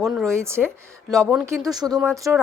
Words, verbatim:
লবণ রয়েছে। লবণ কিন্তু শুধুমাত্র